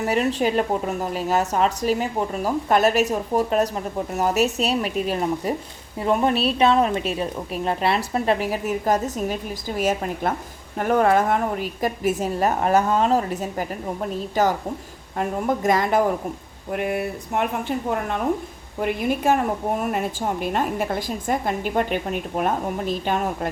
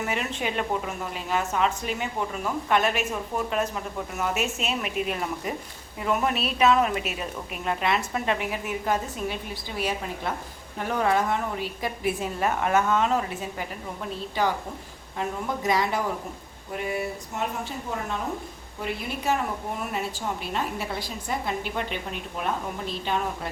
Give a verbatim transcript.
Maroon ஷேடில் போட்டிருந்தோம் இல்லைங்களா, ஷார்ட்ஸ்லேயுமே போட்டிருந்தோம். கலர் வைஸ் ஒரு ஃபோர் கலர்ஸ் மட்டும் போட்டிருந்தோம். அதே சேம் மெட்டீரியல் நமக்கு ரொம்ப நீட்டான ஒரு மெட்டீரியல். ஓகேங்களா, டிரான்ஸ்பரண்ட் அப்படிங்கிறது இருக்காது. சிங்கிள் ஃபிலிஸ்ட்டு வியர் பண்ணிக்கலாம். நல்ல ஒரு அழகான ஒரு இக்கட் டிசைனில் அழகான ஒரு டிசைன் பேட்டர்ன், ரொம்ப நீட்டாக இருக்கும் அண்ட் ரொம்ப கிராண்டாகவும் இருக்கும். ஒரு ஸ்மால் ஃபங்க்ஷன் போகிறனாலும் ஒரு யூனிக்காக நம்ம போகணும்னு நினச்சோம் அப்படின்னா இந்த கலெக்ஷன்ஸை கண்டிப்பாக ட்ரை பண்ணிட்டு போகலாம். ரொம்ப நீட்டான ஒரு கலெக்ஷன்.